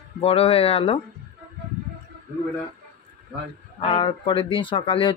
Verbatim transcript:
বড় হয়ে গেল। আর পরের দিন সকালে